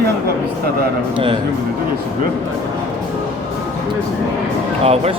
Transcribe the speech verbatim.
향과 비슷하다라고 느끼시는 네. 분들도 계시고요. 아, 훨씬